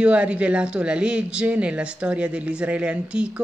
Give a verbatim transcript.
Dio ha rivelato la legge nella storia dell'Israele antico